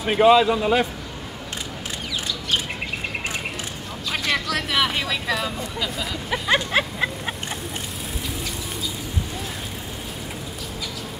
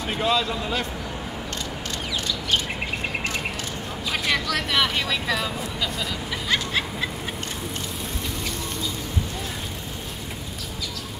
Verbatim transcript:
Me guys on the left. Watch out, Linda, here we come.